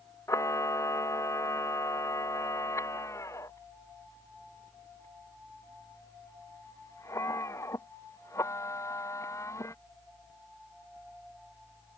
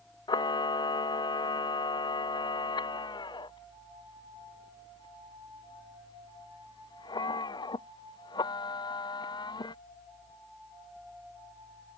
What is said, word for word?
(no speech)